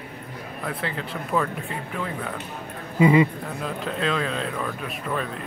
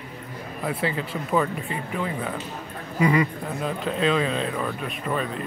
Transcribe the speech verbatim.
I think it's important to keep doing that, mm-hmm. and not to alienate or destroy the